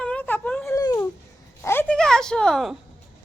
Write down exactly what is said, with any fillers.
আমরা কাপড় ফেলি, এই দিকে আসো।